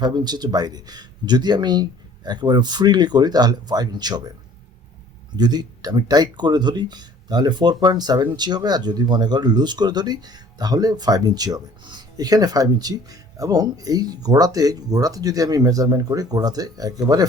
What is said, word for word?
Five inch হচ্ছে বাইরে। যদি আমি একেবারে ফ্রিলি করি তাহলে ফাইভ ইঞ্চি হবে, যদি আমি টাইট করে ধরি তাহলে ফোর পয়েন্ট সেভেন ইঞ্চি হবে, আর যদি মনে করেন লুজ করে ধরি তাহলে ফাইভ ইঞ্চি হবে। এখানে ফাইভ ইঞ্চি, এবং এই গোড়াতে গোড়াতে যদি আমি মেজারমেন্ট করি, গোড়াতে একেবারে